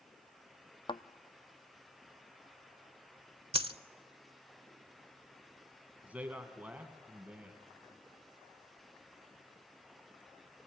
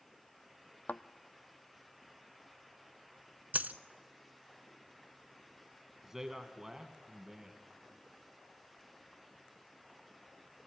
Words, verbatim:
Zadok laughed and danced.